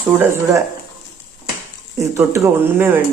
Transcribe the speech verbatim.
சுட சுட இது தொட்டுக்க ஒண்ணுமே வேண்டாம்.